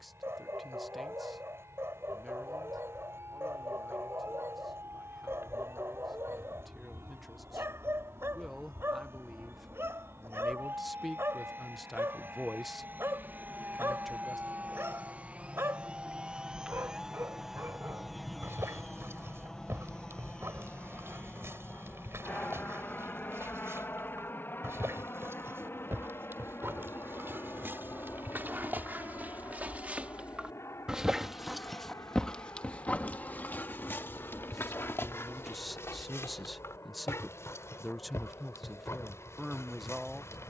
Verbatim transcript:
next thirteen States, Maryland, all related to us by hallowed memories and material interests, will, I believe, when enabled to speak with unstifled voice, connect her best religious services in secret, those whom have health to the full, firm resolve